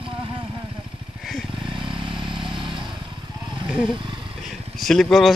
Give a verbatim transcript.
slip করবো